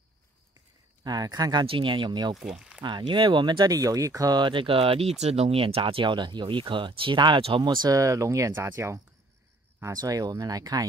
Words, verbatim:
啊，看看今年有没有果啊？因为我们这里有一颗这个荔枝龙眼杂交的，有一颗，其他的全部是龙眼杂交啊，所以我们来看一下。